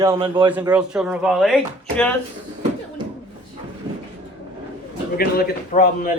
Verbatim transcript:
Gentlemen, boys and girls, children of all ages, we're going to look at the problem that